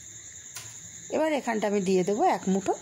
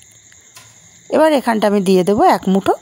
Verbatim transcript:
এবার এখানটা আমি দিয়ে দেবো এক মুঠো